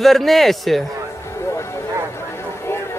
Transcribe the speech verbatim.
Вернися.